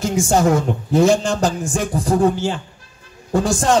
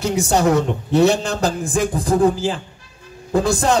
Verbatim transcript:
King Sahono, ye yangamba nze kufulumya. Ono